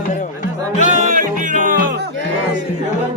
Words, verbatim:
Jai Sriram.